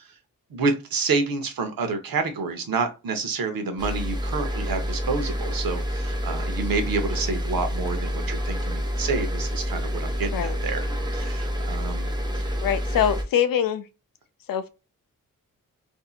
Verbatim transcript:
with savings from other categories, not necessarily the money you currently have disposable. So uh, you may be able to save a lot more than what you're thinking you can save, is, is kind of what I'm getting at Right. there. Um, Right. So saving, so